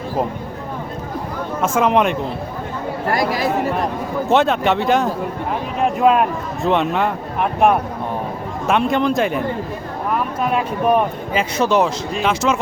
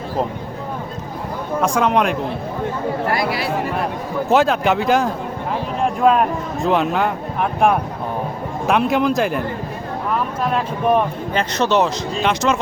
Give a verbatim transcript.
কম। আসসালামু আলাইকুম। কয় দাঁত গাবিটা? জোয়ান জোয়ান না? আট দাঁত। দাম কেমন চাইলেন? একশো দশ। একশো দশ। কাস্টমার